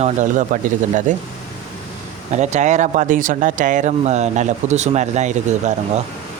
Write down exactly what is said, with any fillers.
ஒன்று எழுதப்பட்டிருக்கின்றது. மற்ற டயரை பார்த்தீங்கன்னு சொன்னால் டயரும் நல்ல புதுசு மாதிரி தான் இருக்குது பாருங்க.